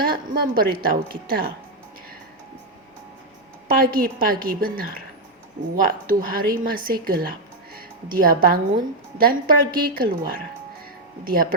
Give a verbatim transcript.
memberitahu kita, pagi-pagi benar, waktu hari masih gelap, dia bangun dan pergi keluar. Dia